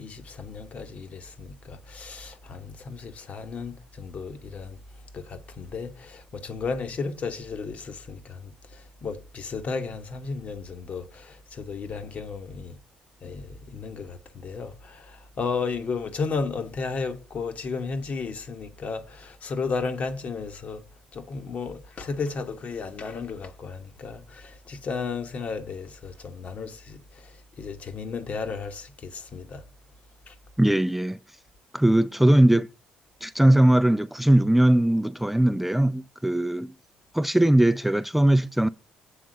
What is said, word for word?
이십삼 년까지 일했으니까 한 삼십사 년 정도 일한 것 같은데, 뭐 중간에 실업자 시절도 있었으니까 뭐 비슷하게 한 삼십 년 정도 저도 일한 경험이 있는 것 같은데요. 어 이거 저는 은퇴하였고 지금 현직에 있으니까 서로 다른 관점에서 조금 뭐 세대차도 거의 안 나는 것 같고 하니까 직장 생활에 대해서 좀 나눌 수, 이제 재미있는 대화를 할 수 있겠습니다. 예, 예. 그 저도 이제 직장 생활을 이제 구십육 년부터 했는데요. 그 확실히 이제 제가 처음에 직장